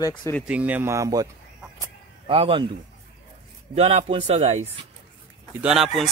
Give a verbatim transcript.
Vex with the thing there, man, but what I'm gonna do? It don't happen so guys. It don't happen